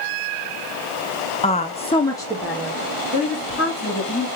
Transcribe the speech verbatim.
Ah, so much the better. It is possible that you